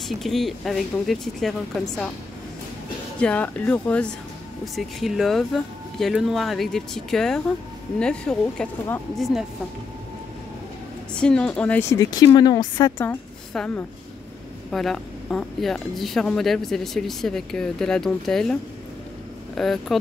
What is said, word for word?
Petit gris avec donc des petites lèvres comme ça. Il y a le rose où c'est écrit Love. Il y a le noir avec des petits cœurs. neuf euros quatre-vingt-dix-neuf. Sinon, on a ici des kimonos en satin femmes. Voilà, hein, il y a différents modèles. Vous avez celui-ci avec euh, de la dentelle. Euh,